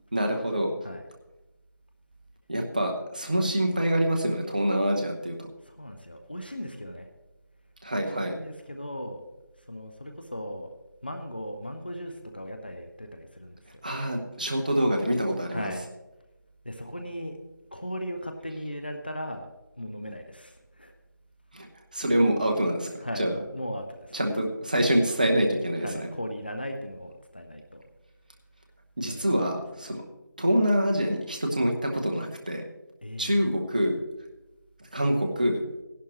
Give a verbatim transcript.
なるほど、はい、やっぱその心配がありますよね、東南アジアっていうと。そうなんですよ、美味しいんですけどね。はいはい。ですけど、そのそれこそマンゴーマンゴージュースとかを屋台で売ってたりするんですよ。ああ、ショート動画で見たことあります、はい、でそこに氷を勝手に入れられたらもう飲めないです。それもアウトなんですか、はい、じゃあもうアウトです。ちゃんと最初に伝えないといけないですね、はい、氷いらないっていうのを伝えないと。実はその東南アジアに一つも行ったことなくて、えー、中国、韓国、